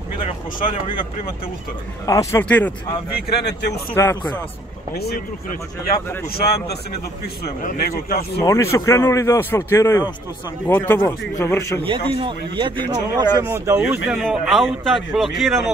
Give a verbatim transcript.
Mi da ga pošaljamo, vi ga primate utorak. Asfaltirate. A vi krenete u subotu sa asfaltom. Mislim, ja pokušavam da se ne dopisujemo, nego kao što... Oni su krenuli da asfaltiraju. Gotovo, završeno. Jedino možemo da uzmemo auta, blokiramo